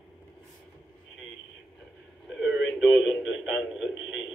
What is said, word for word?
She, her indoors understands that she's